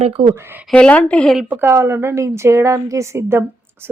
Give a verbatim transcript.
నాకు ఎలాంటి హెల్ప్ కావాలన్నా నేను చేయడానికి సిద్ధం.